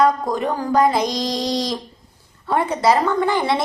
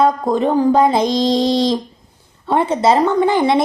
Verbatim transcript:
குறும்பனை. அவனுக்கு தர்மம்னா என்னன்னே